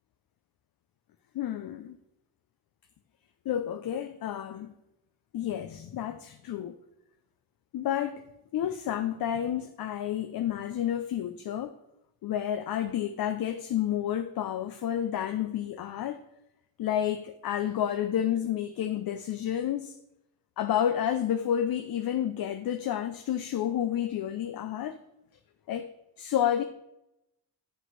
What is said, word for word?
Hmm. Look, okay. Um, yes, that's true. But you know, sometimes I imagine a future where our data gets more powerful than we are, like algorithms making decisions about us before we even get the chance to show who we really are. Like, sorry